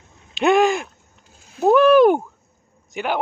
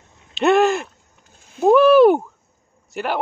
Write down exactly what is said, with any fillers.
Woo! See that one?